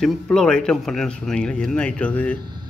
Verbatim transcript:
சிம்பிளாக ஒரு ஐட்டம் பண்ணுறேன்னு சொன்னீங்களே, என்ன ஐட்டம் அது?